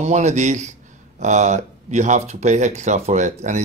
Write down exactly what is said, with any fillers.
One of these, uh, you have to pay extra for it, and